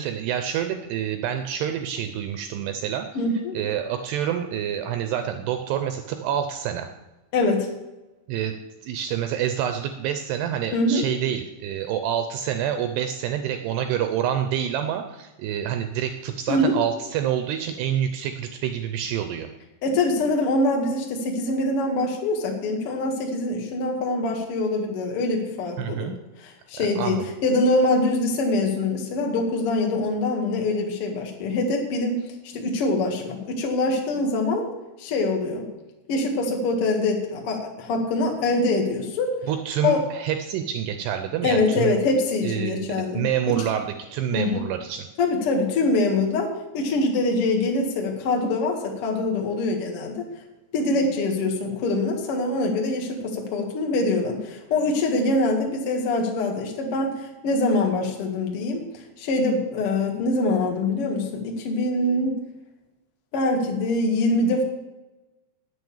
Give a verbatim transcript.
sene. Ya şöyle e, ben şöyle bir şey duymuştum mesela. Hı hı. E, atıyorum e, hani zaten doktor mesela tıp altı sene. Evet. E, işte mesela eczacılık beş sene Hı hani hı. şey değil. E, o altı sene o beş sene direkt ona göre oran değil ama e, hani direkt tıp Hı zaten hı. altı sene olduğu için en yüksek rütbe gibi bir şey oluyor. E tabii sanırım onlar biz işte sekizin birinden başlıyorsak diyelim ki onlar sekizin üçünden falan başlıyor olabilir. Öyle bir Hı fark hı. olur. E, Şey değil. Anladım. Ya da normal düz lise mezunu mesela dokuzdan ya da ondan mı ne öyle bir şey başlıyor. Hedef birim işte üçe ulaşmak. üçe ulaştığın zaman şey oluyor. Yeşil pasaport elde et, a- hakkını elde ediyorsun. Bu tüm O hepsi için geçerli değil mi? Yani evet evet tüm hepsi için e, geçerli. Üç, memurlardaki tüm Hı hı. memurlar için. Tabii tabii tüm memurlar üçüncü dereceye gelirse ve kadro varsa kadro da oluyor genelde. Bir dilekçe yazıyorsun kurumuna sana ona göre yeşil pasaportunu veriyorlar. O üçe de genelde biz eczacılarda işte ben ne zaman başladım diyeyim. Şeyde e, ne zaman aldım biliyor musun? iki bin belki de yirmide